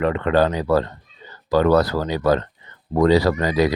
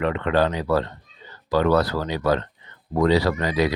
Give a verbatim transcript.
blood खड़ाने पर, प्रवास होने पर बुरे सपने देखने